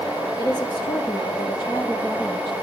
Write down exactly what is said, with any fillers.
It is extraordinary that a child of that age